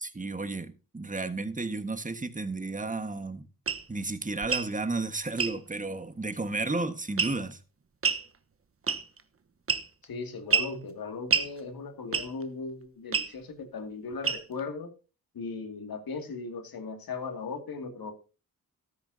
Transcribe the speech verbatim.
Sí, oye, realmente yo no sé si tendría ni siquiera las ganas de hacerlo, pero de comerlo, sin dudas. Sí, seguramente. Realmente es una comida muy, muy deliciosa que también yo la recuerdo y la pienso y digo, se me hace agua la boca y me provoca.